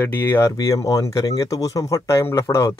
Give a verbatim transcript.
D R B M on करेंगे तो उसमें बहुत टाइम लफड़ा होता है।